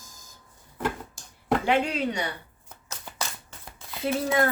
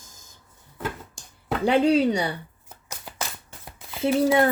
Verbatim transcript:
La lune, féminin.